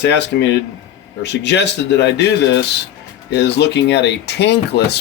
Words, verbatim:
asking me to, or suggested that I do this is looking at a tankless